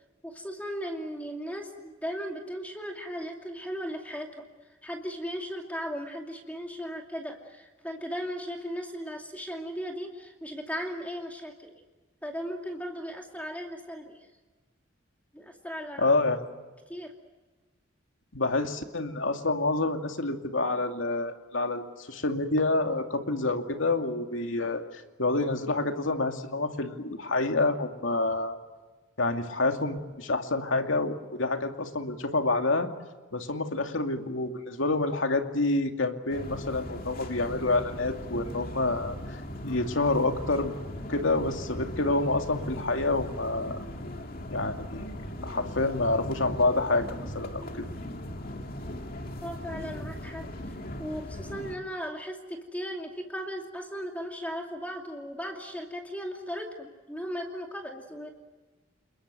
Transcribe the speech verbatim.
وخصوصا ان الناس دايما بتنشر الحاجات الحلوة اللي في حياتهم، محدش بينشر تعب ومحدش بينشر كده. فانت دايما شايف الناس اللي على السوشيال ميديا دي مش بتعاني من اي مشاكل، فده ممكن برضو بيأثر عليها سلبي، بيأثر على اه يعني كتير. بحس ان اصلا معظم الناس اللي بتبقى على ال- اللي على السوشيال ميديا كابلز او كده وبيقعدوا ينزلوا حاجات، اصلا بحس ان هم في الحقيقه هم يعني في حياتهم مش احسن حاجه، ودي حاجات اصلا بنشوفها بعدها. بس هم في الاخر بيبقوا بالنسبه لهم الحاجات دي كامبين مثلا، وان هم بيعملوا اعلانات وان هم يتشهروا اكتر كده. بس غير كده هم اصلا في الحقيقه هم يعني حرفيا ما يعرفوش عن بعض حاجه مثلا او كده. هو فعلا معاك حق. وخصوصا ان انا لاحظت كتير ان في كابلز اصلا ما كانوش يعرفوا بعض، وبعض الشركات هي اللي اختارتهم ان هم يكونوا كابلز.